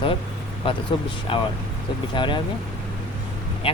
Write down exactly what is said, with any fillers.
ধর কত চব্বিশ আওয়ার চব্বিশ আওয়ারে হবে